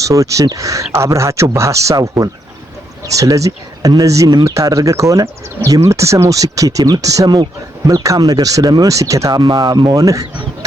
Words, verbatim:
ሰዎችን አብረሃቸው በሐሳብ ሆነ። ስለዚህ እነዚህን የምታደርግ ከሆነ የምትሰማው ስኬት የምትሰማው መልካም ነገር ስለሚሆን ስኬታማ መሆንህ